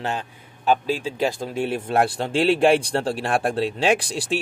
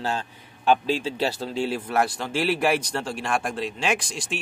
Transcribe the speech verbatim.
na updated custom daily vlogs, no? Daily guides na to ginahatag diri. Next is the